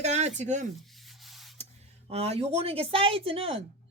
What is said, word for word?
제가 지금 아 요거는 이게 사이즈는